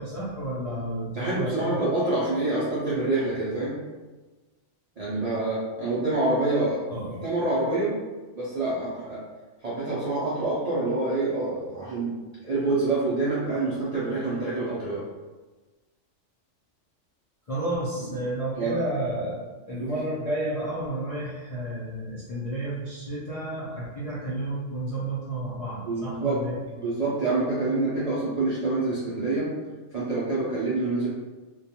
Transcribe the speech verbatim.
صح والّا باحب بصراحة أركب قطر عشان إيه، أستمتع بالرحلة كده فاهم؟ يعني بقى أنا قدامي عربية آه. ركبتها مرّة عربية، بس لأ ح حبيتها بصراحة قطر أكتر، اللي هو إيه آه، عشان AirPods بقى في ودانك وقاعد مستمتع بالرحلة وأنت راكب القطر بقى. خلاص آه، لو ف كده المرة الجاية بقى وأنا رايح آه، اسكندرية في الشتاء أكيد هكلمك ونظبطها مع بعض، صح ولا بالضبط، إيه؟ بالضبط يا عم، كده كلمني، أنا كده أصلًا كل شتا بانزل إسكندرية، فأنت لو كده بقى كلمني وننزل